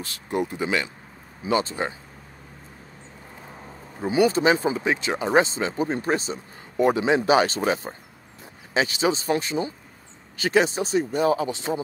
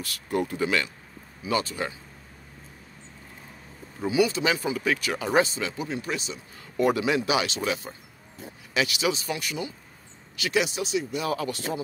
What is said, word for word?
go to the man, not to her. Remove the man from the picture, arrest the man, put him in prison, or the man dies or whatever, and she's still dysfunctional, she can still say, well, I was traumatized.